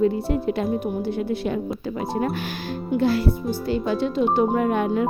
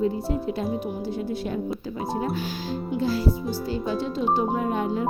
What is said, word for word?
বেরিয়েছে, যেটা আমি তোমাদের সাথে শেয়ার করতে পারছি না। গাইস বুঝতেই পারছো তো, তোমরা রান্নার